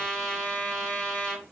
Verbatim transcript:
(no speech)